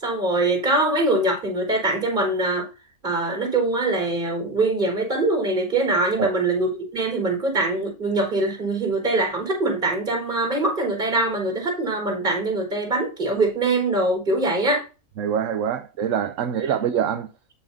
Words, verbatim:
Xong rồi có mấy người Nhật thì người ta tặng cho mình, ờ, ờ, nói chung á là nguyên dàn máy tính luôn này này kia nọ, nhưng mà mình là người Việt Nam thì mình cứ tặng. Người Nhật thì người thì người ta lại hổng thích mình tặng cho m máy móc cho người ta đâu, mà người ta thích, ơ, mình tặng cho người ta bánh kẹo Việt Nam đồ, kiểu vậy á. Hay quá, hay quá. Vậy là anh nghĩ là bây giờ anh